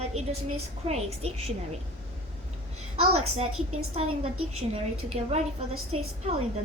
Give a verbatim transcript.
It was Miss Craig's dictionary. Alex said he'd been studying the dictionary to get ready for the state spelling the